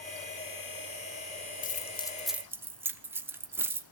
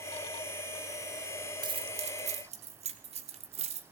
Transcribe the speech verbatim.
(no speech)